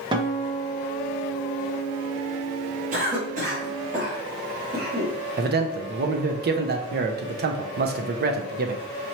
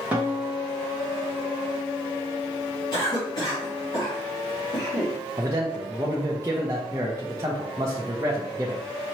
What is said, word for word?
Evidently, the woman who had given that mirror to the temple must have regretted giving it.